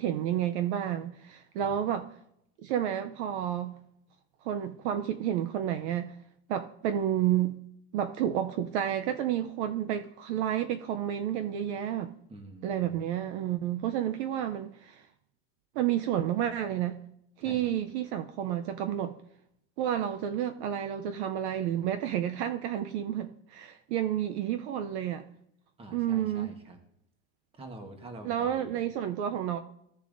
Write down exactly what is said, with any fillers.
เห็นยังไงกันบ้างแล้วแบบใช่ไหมพอคนความคิดเห็นคนไหนอะแบบเป็นแบบถูกอกถูกใจก็จะมีคนไปไลค์ไปคอมเมนต์กันเยอะแยะแบบอืมอะไรแบบเนี้ยอืมเพราะฉะนั้นพี่ว่ามันมันมีส่วนมากๆเลยนะที่ใช่ครับที่สังคมอาจจะกำหนดว่าเราจะเลือกอะไรเราจะทำอะไรหรือแม้แต่กระทั่งการพิมพ์อะยังมีอิทธิพลเลยอ่ะอ่าอืมใช่ใช่ครับถ้าเราถ้าเราไปแล้วในส่วนตัวของน้อง